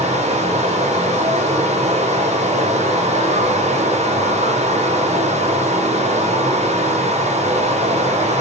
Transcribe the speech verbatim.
(no speech)